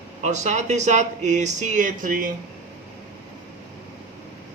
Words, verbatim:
और साथ ही साथ ए सी ए थ्री